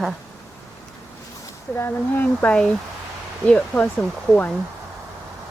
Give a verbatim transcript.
ค่ะสุดามันแห้งไปเยอะพอสมควร